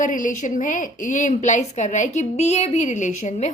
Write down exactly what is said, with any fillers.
relation में ये implies कर रहा है कि बी ए भी रिलेशन में